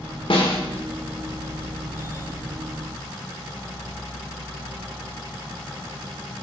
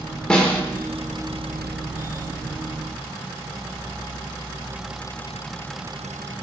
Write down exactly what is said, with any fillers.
(no speech)